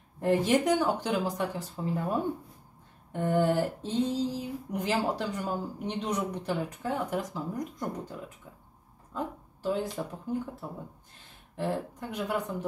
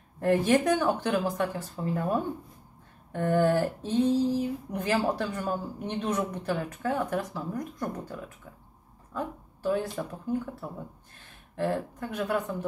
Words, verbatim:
Jeden, o którym ostatnio wspominałam i mówiłam o tym, że mam niedużą buteleczkę, a teraz mam już dużą buteleczkę. A to jest zapach unikatowy. Także wracam do